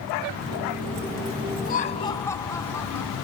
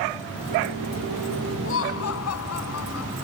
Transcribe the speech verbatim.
(no speech)